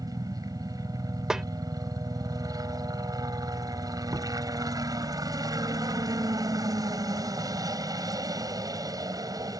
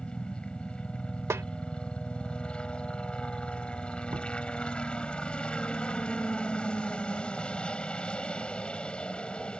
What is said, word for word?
(no speech)